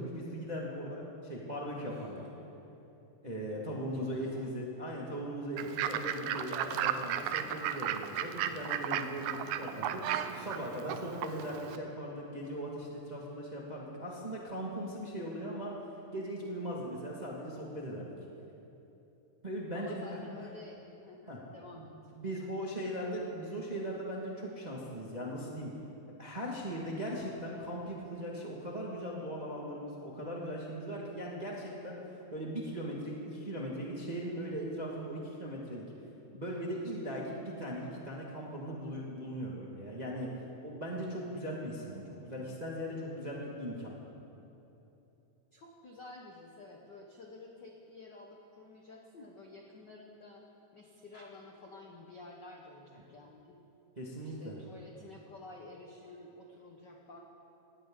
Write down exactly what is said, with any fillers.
Biz de giderdik orada şey barbekü yaparlar. Ee, tavuğumuzu, etimizi, aynen tavuğumuzu, etimizi, sabah kadar sohbet şey yapardık, gece o ateşin etrafında şey yapardık. Aslında kampımsı bir şey oluyor ama gece hiç uyumazdık mesela, sadece sohbet ederdik. Böyle bence biz o şeylerde, biz o şeylerde bence çok şanslıyız. Yani nasıl diyeyim? Her şehirde gerçekten kamp yapılacak şey, o kadar güzel doğal alanlarımız, o kadar güzel şeyimiz var ki yani gerçekten böyle bir kilometrelik, iki kilometrelik şehrin böyle etrafında o iki kilometrelik bölgede illaki bir tane, iki tane kamp alanı bulunuyor böyle yani. Yani o bence çok güzel bir his. Çok güzel, histen ziyade çok güzel bir imkan. Çok güzel bir his, evet. Böyle çadırı tek bir yere alıp kurmayacaksın da böyle yakınlarında mesire alanı falan gibi yerler de olacak yani. Kesinlikle. İşte tuvaletine kolay erişim, oturulacak bak.